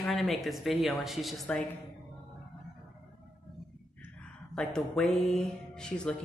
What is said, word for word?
trying to make this video and she's just like, like the way she's looking